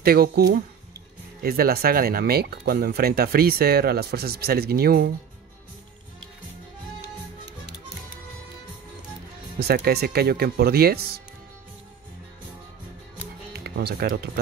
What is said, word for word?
Este Goku es de la saga de Namek, cuando enfrenta a Freezer, a las fuerzas especiales Ginyu. Vamos a sacar ese Kaioken por diez. Vamos a sacar otro